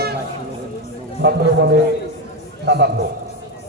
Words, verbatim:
সতেরো বলে সাতান্ন।